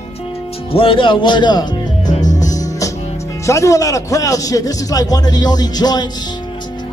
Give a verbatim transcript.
Word up, word up. So I do a lot of crowd shit. This is like one of the only joints